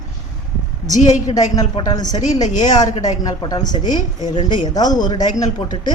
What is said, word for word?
ஜிஐக்கு diagonal போட்டாலும் சரி, இல்லை ஏஆருக்கு டயக்னல் போட்டாலும் சரி, ரெண்டு ஏதாவது ஒரு டயக்னல் போட்டுட்டு